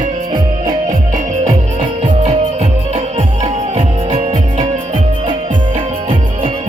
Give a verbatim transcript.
(no speech)